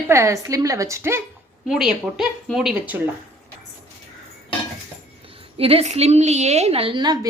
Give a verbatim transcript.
இப்போ ஸ்லிம்மில் வச்சுட்டு மூடியை போட்டு மூடி வச்சுடலாம். இது ஸ்லிம்லேயே நல்லா